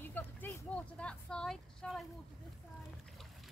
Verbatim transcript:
You've got the deep water that side, shallow water this side.